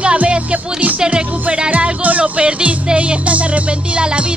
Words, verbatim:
La vez que pudiste recuperar algo, lo perdiste y estás arrepentida la vida.